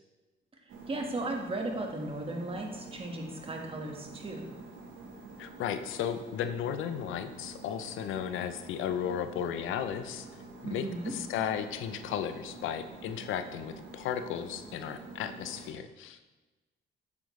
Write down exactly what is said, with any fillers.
Yeah, so I've read about the northern lights changing sky colors too. Right, so the northern lights, also known as the aurora borealis, make the Hmm. sky change colors by interacting with particles in our atmosphere.